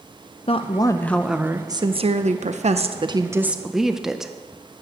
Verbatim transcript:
Not one, however, sincerely professed that he disbelieved it.